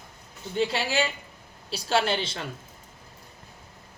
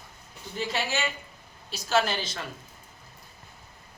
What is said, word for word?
तो देखेंगे इसका नरेशन।